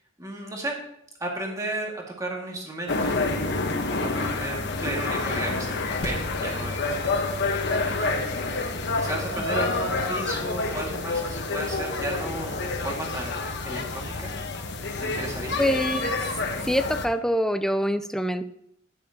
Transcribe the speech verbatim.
Mm, no sé, aprender a tocar un instrumento y aprender, no sé, que hagas el papel, ya no me parece tan tan aburrido. Quizás aprender algún oficio o algo más que se pueda hacer ya no de forma tan electrónica, me interesaría. Pues, sí he tocado yo instrumentos